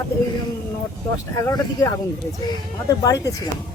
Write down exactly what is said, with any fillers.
ওই দশটা এগারোটার দিকে আগুন ধরেছে, আমাদের বাড়িতে ছিলাম।